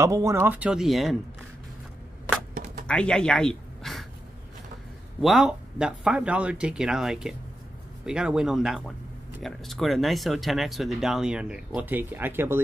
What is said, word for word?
Double one off till the end. Ay, ay, ay. Well, that five dollar ticket, I like it. We got to win on that one. We got to score a nice little ten X with the dolly under it. We'll take it. I can't believe